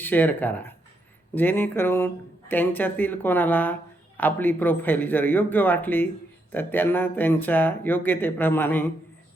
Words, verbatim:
share करा, जेणेकरून त्यांच्यातील कोणाला आपली प्रोफाईल जर योग्य वाटली तर त्यांना त्यांच्या योग्यतेप्रमाणे